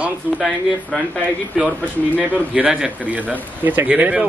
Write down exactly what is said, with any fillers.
long suit आएंगे, front आएगी pure पश्मीने पे और घेरा चेक करिए सर, ये घेरे पे